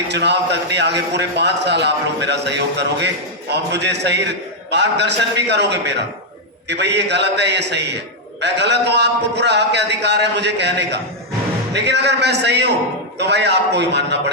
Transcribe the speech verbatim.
चुनाव तक नहीं, आगे पूरे पांच साल आप लोग मेरा सहयोग करोगे और मुझे सही मार्गदर्शन भी करोगे मेरा कि भाई ये गलत है, ये सही है। मैं गलत हूं, आपको पूरा हक अधिकार है मुझे कहने का, लेकिन अगर मैं सही हूं तो भाई आपको ही मानना पड़ेगा।